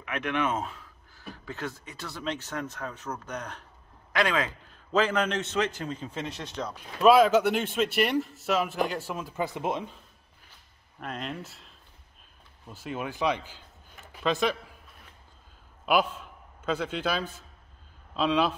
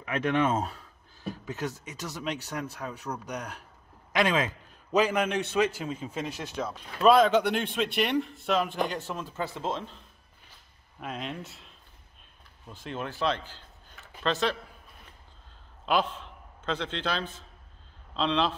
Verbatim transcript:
I don't know, because it doesn't make sense how it's rubbed there. Anyway, waiting on a new switch and we can finish this job. Right, I've got the new switch in, so I'm just going to get someone to press the button and we'll see what it's like. Press it, off, press it a few times, on and off.